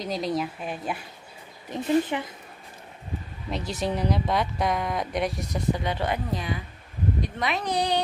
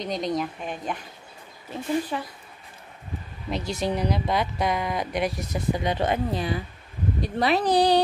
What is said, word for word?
Pinili niya. Kaya, yeah. Tingin ko na siya. May gising na na bata. Diretso siya sa laruan niya. Good morning!